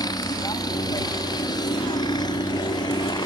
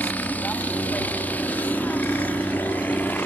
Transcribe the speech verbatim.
(no speech)